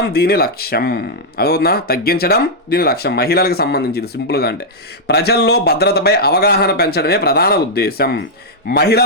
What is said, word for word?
దీని లక్ష్యం. అదొన్నా తగ్గించడం దీని లక్ష్యం. మహిళలకు సంబంధించింది సింపుల్గా అంటే ప్రజల్లో భద్రతపై అవగాహన పెంచడమే ప్రధాన ఉద్దేశం. మహిళ